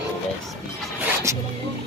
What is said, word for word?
Let's be.